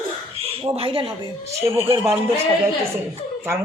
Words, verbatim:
ও viral হবে। সেবকের বান্দর সাজাইতেছে।